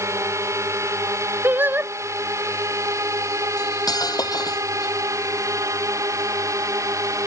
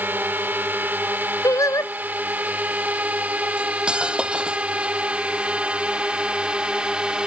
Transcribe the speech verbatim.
(no speech)